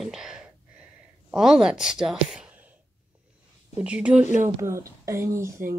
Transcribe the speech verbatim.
and all that stuff. But you don't know about anything